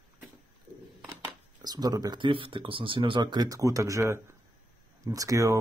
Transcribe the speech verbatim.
super objektiv, teď jsem si nevzal krytku, takže vždycky ho